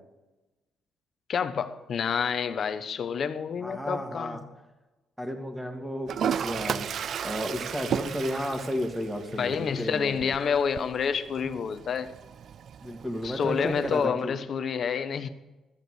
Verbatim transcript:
क्या ब... नहीं भाई, शोले मूवी में कब हाँ कहा? हाँ। अरे मोगैम्बो क्या हुआ है? अ, उसका एडवर्ड कर, हाँ सही है सही है, आपसे भाई गलती मिस्टर है। इंडिया में वो अमरीश पुरी बोलता है। बिल्कुल बिल्कुल, मैं थोड़ा शोले चेक में करा तो था कि अमरीश पुरी है ही नहीं।